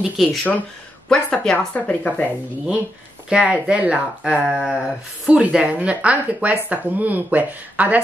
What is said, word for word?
indication questa piastra per i capelli che è della uh, Furiden, anche questa comunque adesso